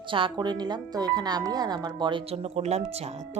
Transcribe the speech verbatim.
চা করে নিলাম। তো এখানে আমি আর আমার বরের জন্য করলাম চা। তো